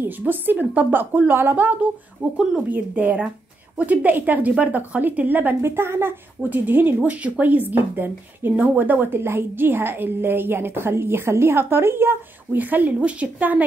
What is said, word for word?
بصي بنطبق كله على بعضه وكله بيتدارى. وتبدأي تاخدي بردك خليط اللبن بتاعنا وتدهني الوش كويس جدا، لان هو دوت اللي هيديها اللي يعني يخليها طرية ويخلي الوش بتاعنا